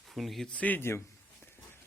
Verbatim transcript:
фунгіцидів.